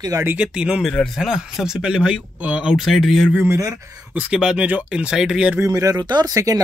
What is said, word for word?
आपके गाड़ी के तीनों मिरर्स है ना, सबसे पहले भाई आउटसाइड रियर व्यू मिरर, उसके बाद में जो इनसाइड रियर व्यू मिरर होता है, और सेकंड